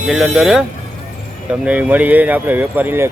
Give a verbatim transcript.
ગેલંડર તમને મળી જાય ને આપણે વેપારીને